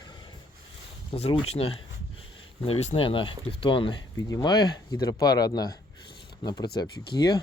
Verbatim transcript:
зручно. Навісне на півтонни підіймає. Гідропара одна на прицепчик є.